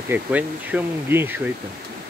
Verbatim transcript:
Que coisa de chama um guincho aí, tá?